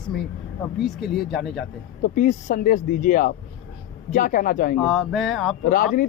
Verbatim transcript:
इसमें पीस के लिए जाने जाते हैं। तो पीस संदेश दीजिए, आप क्या कहना चाहेंगे? आ, मैं आप राजनीति